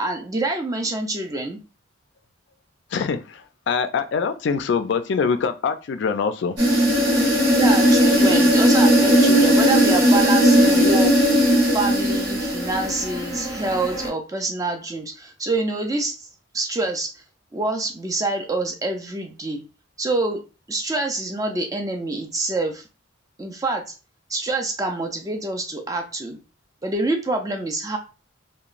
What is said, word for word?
And did I mention children? I, I I don't think so, but you know we can add children also. Yeah, children. It also affect children, whether we are balancing work, family, finances, health, or personal dreams. So you know this stress was beside us every day. So stress is not the enemy itself. In fact, stress can motivate us to act too. But the real problem is how